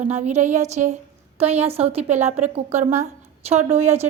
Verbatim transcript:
બનાવી રહ્યા છે। તો અહીંયા સૌથી પહેલાં આપણે કુકરમાં છ ડોયા